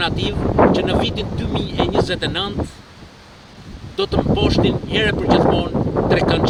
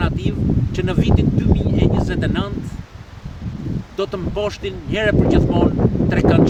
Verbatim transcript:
që në vitin dy mijë e njëzet e nëntë do të mposhtin herë për gjithmonë tre kanë